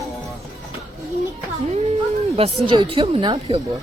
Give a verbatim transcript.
Hmm, basınca ötüyor mu? Ne yapıyor bu?